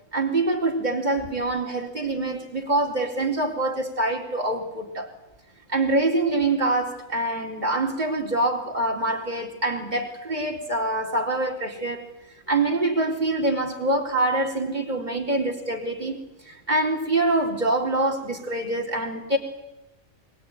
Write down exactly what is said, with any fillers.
And people push themselves beyond healthy limits because their sense of worth is tied to output. And raising living cost and unstable job uh, markets and debt creates uh, survival pressure. And many people feel they must work harder simply to maintain their stability. And fear of job loss discourages and tech